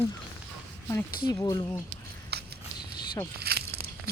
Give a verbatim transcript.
মানে কি বলবো সব